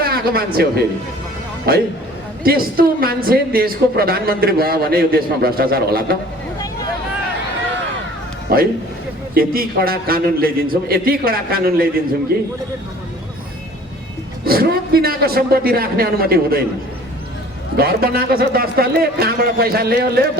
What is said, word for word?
आएको मान्छे हो फेरि है त्यस्तो मान्छे देशको प्रधानमन्त्री भयो भने यो देशमा भ्रष्टाचार होला त है यति कडा कानुन ल्याइदिन्छौँ यति कडा कानुन ल्याइदिन्छौँ कि स्रोत बिनाको सम्पत्ति राख्ने अनुमति हुँदैन घर बनाएको छ दस तलले कहाँबाट पैसा ल्यायो ल्यायो